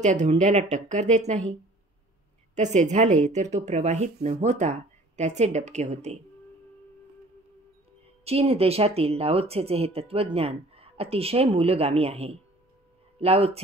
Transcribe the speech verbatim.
त्या धोंड्याला टक्कर देत नाही. तसे झाले तर तो प्रवाहित न होता त्याचे डबके होते. चीन देशातील लाओत्सेचे हे तत्त्वज्ञान अतिशय मूलगामी आहे. लाओत्से